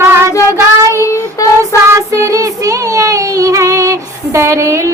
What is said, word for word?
जगाई तो सासरी सी आई है डर